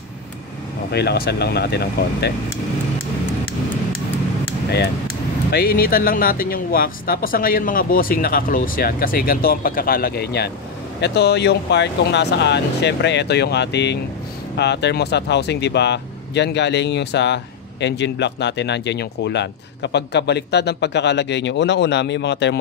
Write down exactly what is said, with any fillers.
Okay, lakasan lang natin ng konti. Ayan. Paiinitan lang natin yung wax. Tapos sa ngayon mga bossing, naka-close yan. Kasi ganito ang pagkakalagay niyan. Ito yung part kung nasaan. Syempre, ito yung ating uh, thermostat housing, diba? Diyan galing yung sa engine block natin, nandyan yung coolant. Kapag kabaliktad ang pagkakalagay nyo, unang-una may mga thermostat